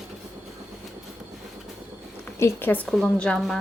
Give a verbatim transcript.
İlk kez kullanacağım ben.